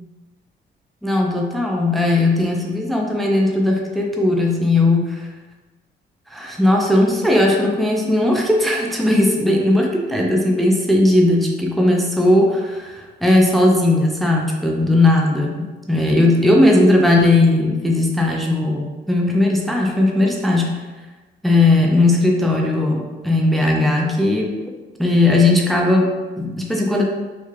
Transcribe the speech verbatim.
Não, total. É, eu tenho essa visão também dentro da arquitetura, assim, eu, nossa, eu não sei, eu acho que eu não conheço nenhum arquiteto bem, bem, nenhuma arquiteta, assim, bem sucedida, tipo, que começou é, sozinha, sabe? Tipo, do nada. É, eu, eu mesma trabalhei, fiz estágio, foi meu primeiro estágio? Foi meu primeiro estágio, é, num escritório é, em B H que é, a gente ficava, tipo assim, quando